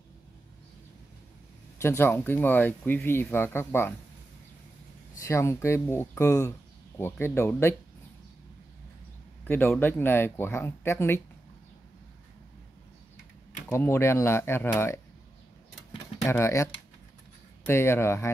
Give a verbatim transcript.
Trân trọng kính mời quý vị và các bạn xem cái bộ cơ của cái đầu đếch. Cái đầu đếch này của hãng Technic, có model là R S T R hai